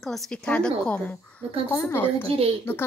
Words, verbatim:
classificada como, no canto com superior nota, direito, no